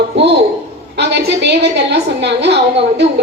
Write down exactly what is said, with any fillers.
அப்போ அங்க இருக்க தேவர்கள்லாம் சொன்னாங்க அவங்க வந்து